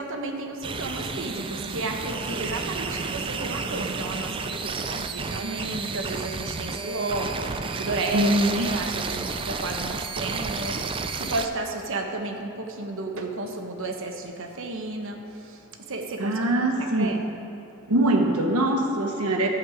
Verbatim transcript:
também tem os sintomas físicos, que é aquele exatamente que você comentou. Então, a nossa velocidade aumenta, às vezes a gente tem suor, endurece, a gente fica quase mais tempo. Isso pode estar associado também com um pouquinho do, do consumo do excesso de cafeína. Você, você consome ah, café? Muito. Nossa Senhora, é